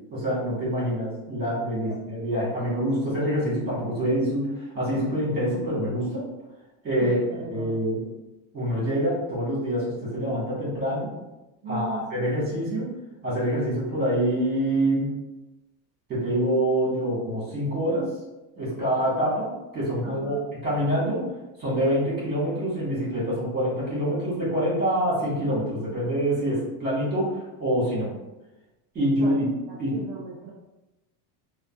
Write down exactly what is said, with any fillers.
O sea, no te imaginas la delicia de viaje. A mí me gusta hacer ejercicio, tampoco soy ahí su- así súper intenso, pero me gusta. Eh, eh, Uno llega todos los días, usted se levanta temprano a Mm, hacer ejercicio, a hacer ejercicio por ahí, que te digo yo, como cinco horas es cada etapa, que son como ajá. caminando, son de veinte kilómetros y en bicicleta son cuarenta kilómetros, de cuarenta a cien kilómetros, depende de si es planito o si no. Y yo, y, cuarenta y kilómetros.